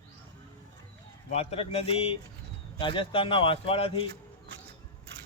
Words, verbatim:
વાત્રક નદી રાજસ્થાનના વાંસવાડાથી